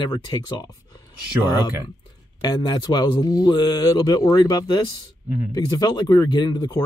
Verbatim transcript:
never takes off. Sure, um, okay. And that's why I was a little bit worried about this, mm-hmm. because it felt like we were getting to the core